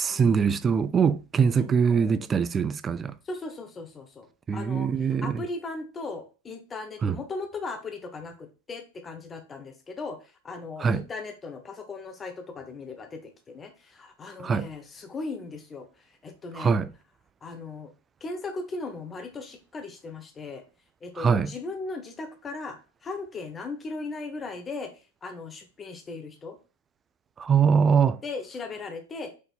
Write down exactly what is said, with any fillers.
住んでる人を検そう索できたりするんですか、じゃあ。そうそうそうそうそうそう。へあの、アプえ。リ版とインターネット、もうん。ともとはアプリとかなくってって感じだったんですけど、あの、はい。インターネットのパソコンのサイトとかで見れば出てきてね、あのはい。ね、すごいんですよ。えっとね、はい。あの、検索機能も割としっかりしてまして、えっと、はい。自分の自宅から半径何キロ以内ぐらいで、あの、出品している人はあ。で調べられて、